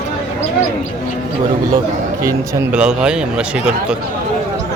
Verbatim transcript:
গরুগুলো কিনছেন বেলাল ভাই, আমরা সেই গরু